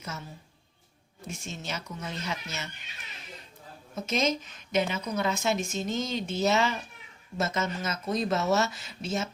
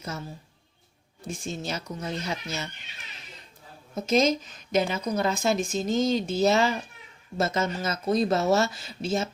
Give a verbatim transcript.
kamu. Di sini aku ngelihatnya. Oke, dan aku ngerasa di sini dia bakal mengakui bahwa dia